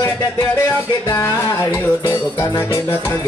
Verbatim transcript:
Tete, ¿qué tal? Yo tengo ganas de la